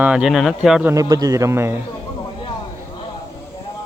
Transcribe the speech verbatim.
હા જેને નથી આવડતો ને એ બધી જ રમે.